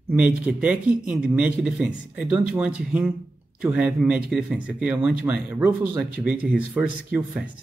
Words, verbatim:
magic attack and magic defense. I don't want him to have magic defense, okay? I want my Rufus to activate his first skill fast.